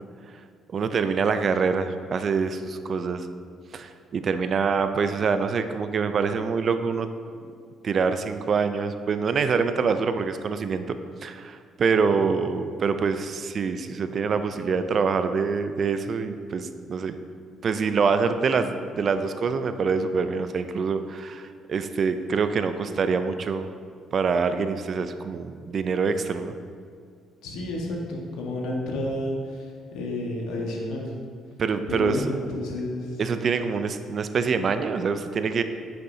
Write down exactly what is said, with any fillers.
Uno termina la carrera, hace sus cosas y termina, pues, o sea, no sé, como que me parece muy loco uno tirar cinco años, pues no necesariamente a la basura porque es conocimiento, pero, pero pues si, si usted tiene la posibilidad de trabajar de, de eso, y pues no sé, pues si lo va a hacer de las, de las dos cosas me parece súper bien, o sea, incluso este, creo que no costaría mucho para alguien y usted se hace como dinero extra, ¿no? Sí, exacto, como una entrada eh, adicional. Pero, pero Pero es- bueno, entonces, eso tiene como una, es- una especie de maña, o sea, usted tiene que